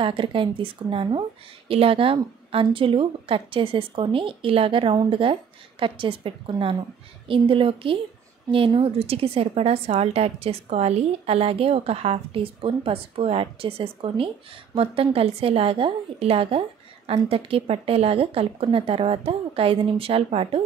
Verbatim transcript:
కాకరకాయని తీసుకున్నాను. ఇలాగా అంచులు కట్ చేసేసుకొని ఇలాగ రౌండ్గా కట్ చేసి పెట్టుకున్నాను. ఇందులోకి నేను రుచికి సరిపడా సాల్ట్ యాడ్ చేసుకోవాలి. అలాగే ఒక హాఫ్ టీ స్పూన్ పసుపు యాడ్ చేసేసుకొని మొత్తం కలిసేలాగా ఇలాగా అంతటికి పట్టేలాగా కలుపుకున్న తర్వాత ఒక ఐదు నిమిషాల పాటు